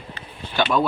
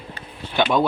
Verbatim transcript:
kat bawah